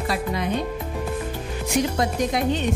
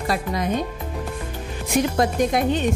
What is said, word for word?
काटना है। सिर्फ पत्ते का ही